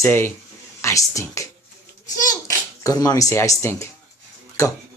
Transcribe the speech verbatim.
Say, I stink. Stink. Go to mommy, say, I stink. Go.